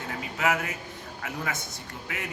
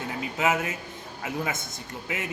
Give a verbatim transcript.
de mi padre, algunas enciclopedias.